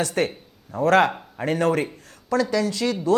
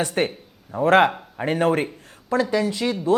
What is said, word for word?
असते नवरा आणि नवरी, पण त्यांची दोन